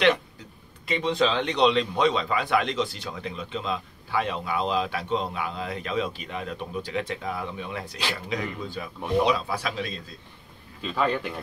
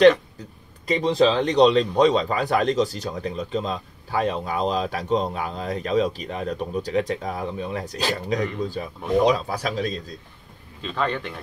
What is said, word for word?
即係基本上呢、呢個你唔可以違反晒呢個市場嘅定律㗎嘛。太又咬啊，蛋糕又硬啊，油又結啊，就凍到直一直啊，咁樣咧係死梗嘅，基本上冇可能發生嘅呢件事。條胎一定係。